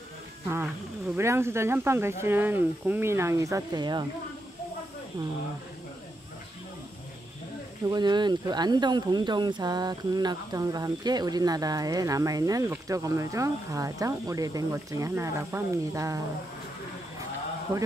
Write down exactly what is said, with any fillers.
아, 무량수단 현판 글씨는 공민왕이 썼대요. 어, 이거는 그 안동 봉정사 극락전과 함께 우리나라에 남아있는 목조 건물 중 가장 오래된 것 중에 하나라고 합니다.